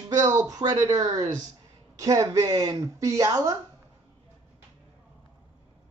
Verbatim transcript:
Nashville Predators, Kevin Fiala.